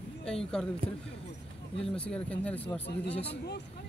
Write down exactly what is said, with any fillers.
En yukarıda bitirip gidilmesi gereken neresi varsa gideceğiz.